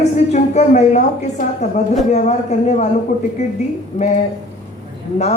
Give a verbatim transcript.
से चुनकर महिलाओं के साथ अभद्र व्यवहार करने वालों को टिकट दी। मैं नाम